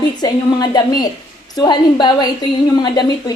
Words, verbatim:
sa inyong mga damit. So halimbawa ito yung mga damit,